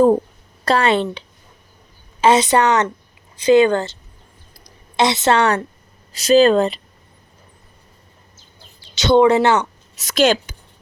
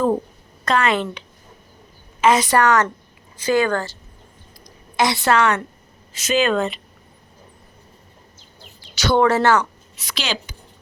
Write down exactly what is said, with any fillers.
kind, एहसान favor, एहसान favor, छोड़ना skip,